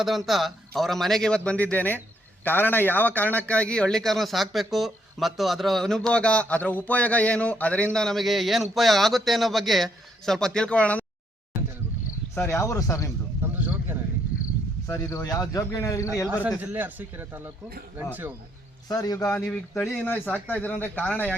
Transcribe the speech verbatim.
ಅಂತ ಅವರ ಮನೆಗೆ ಇವತ್ತು ಬಂದಿದ್ದೇನೆ. ಕಾರಣ ಯಾವ ಕಾರಣಕ್ಕಾಗಿ ಹಳ್ಳಿಕಾರನ ಸಾಕಬೇಕು ಮತ್ತು ಅದರ ಅನುಭೋಗ, ಅದರ ಉಪಯೋಗ ಏನು, ಅದರಿಂದ ನಮಗೆ ಏನು ಉಪಯೋಗ ಆಗುತ್ತೆ ಅನ್ನೋ ಬಗ್ಗೆ ಸ್ವಲ್ಪ ತಿಳ್ಕೊಳ್ಳೋಣ ಅಂತ ಹೇಳ್ಬಿಟ್ಟು. ಸರ್ ಯಾವ ಊರು ಸರ್ ನಿಮ್ಮದು? ನಮ್ಮದು ಜೋಗೇನಹಳ್ಳಿ ಸರ್. ಇದು ಯಾವ ಜೋಗೇನಹಳ್ಳಿಯಿಂದ ಎಲ್ಲಿ ಬರುತ್ತೆ? ಜಿಲ್ಲೆ ಅರಸೀಕೆರೆ ತಾಲೂಕು ಗಣಸಿ ಹೋಗಿ. ಸರ್ ಈಗ ನೀವು ಈಗ ತಳಿನ ಸಾಕ್ತಾ ಇದ್ದೀರ ಅಂದರೆ ಕಾರಣ